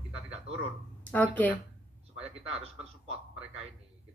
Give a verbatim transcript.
kita tidak turun. Oke. Okay. Gitu kan? Supaya kita harus mensupport mereka ini.